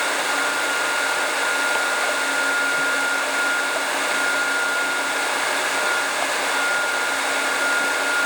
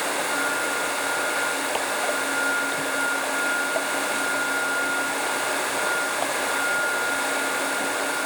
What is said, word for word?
(no speech)